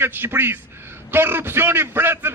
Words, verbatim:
please. Corrupțiunii vreți să